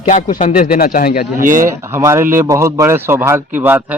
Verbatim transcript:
क्या कुछ संदेश देना चाहेंगे? ये हमारे लिए बहुत बड़े सौभाग्य की बात है।